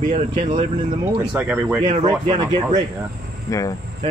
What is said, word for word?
Be out at ten, eleven in the morning. It's like everywhere. Down to get ready. Yeah. Yeah.